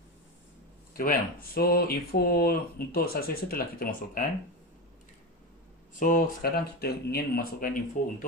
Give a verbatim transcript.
Okay, well, so info untuk successor telah kita masukkan. So sekarang kita ingin memasukkan info untuk